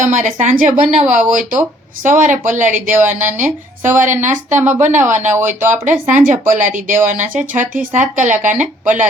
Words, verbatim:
તમારે સાંજે બનાવવા હોય તો સવારે પલાળી દેવાના ને સવારે નાસ્તામાં બનાવવાના હોય તો આપણે સાંજે પલાળી દેવાના છે. છ થી સાત કલાક આને પલાળી